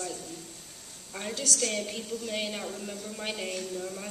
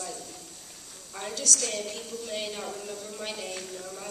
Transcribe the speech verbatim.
Artists say people may not remember my name nor my